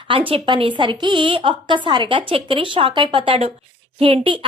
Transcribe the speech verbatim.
అని చెప్పనేసరికి ఒక్కసారిగా చక్రి షాక్ అయిపోతాడు. ఏంటి